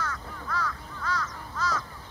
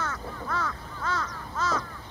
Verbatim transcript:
(no speech)